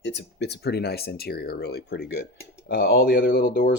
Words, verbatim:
it's a, it's a pretty nice interior, really pretty good. Uh, all the other little doors